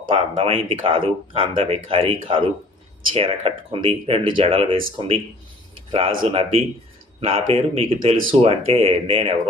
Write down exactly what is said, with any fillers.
గొప్ప అందమైంది కాదు, అందవికారి కాదు. చీర కట్టుకుంది, రెండు జడలు వేసుకుంది. రాజు నవ్వి, నా పేరు మీకు తెలుసు అంటే నేనెవరో